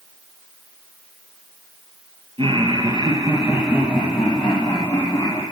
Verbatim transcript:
(no speech)